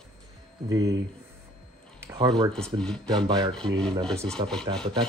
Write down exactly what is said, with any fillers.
the hard work that's been done by our community members and stuff like that, but that's